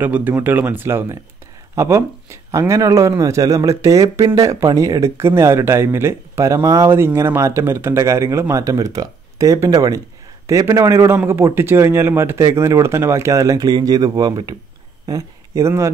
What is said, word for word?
ബുദ്ധിമുട്ടുകൾ മനസ്സിലാവുന്നത്. അപ്പം അങ്ങനെയുള്ളവരെന്ന് വെച്ചാൽ നമ്മൾ തേപ്പിൻ്റെ പണി എടുക്കുന്ന ആ ഒരു ടൈമിൽ പരമാവധി ഇങ്ങനെ മാറ്റം വരുത്തേണ്ട കാര്യങ്ങൾ മാറ്റം വരുത്തുക. തേപ്പിൻ്റെ പണി തേപ്പിൻ്റെ പണിയിലൂടെ നമുക്ക് പൊട്ടിച്ച് കഴിഞ്ഞാലും മറ്റു തേക്കുന്നതിൻ്റെ കൂടെ തന്നെ ബാക്കി അതെല്ലാം ക്ലീൻ ചെയ്ത് പോകാൻ പറ്റും. ഇതെന്ന്